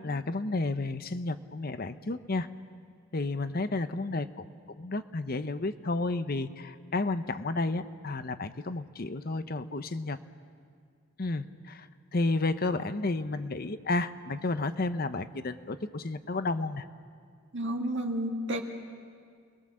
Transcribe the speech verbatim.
là cái vấn đề về sinh nhật của mẹ bạn trước nha. Thì mình thấy đây là cái vấn đề cũng cũng rất là dễ giải quyết thôi, vì cái quan trọng ở đây á, à, là bạn chỉ có một triệu thôi cho một buổi sinh nhật. Ừm, thì về cơ bản thì mình nghĩ à, bạn cho mình hỏi thêm là bạn dự định tổ chức buổi sinh nhật đó có đông hông nè? Hông, mình tìm